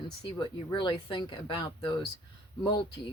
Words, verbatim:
and see what you really think about those multis.